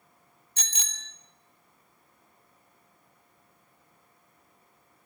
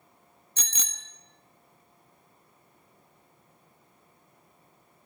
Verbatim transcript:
(no speech)